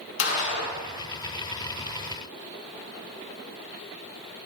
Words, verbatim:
(no speech)